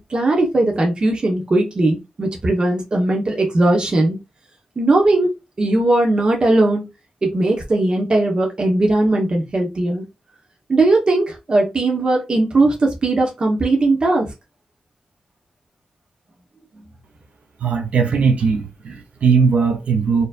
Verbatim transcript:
Clarify the confusion quickly, which prevents the mental exhaustion. Knowing you are not alone, it makes the entire work environment healthier. Do you think uh, teamwork improves the speed of completing tasks? Uh, definitely, teamwork improves